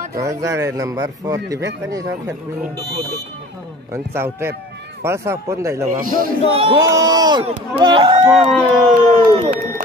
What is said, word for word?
Dari number four Tibet kan ini sampai on South Trap pas pun dari lawak gol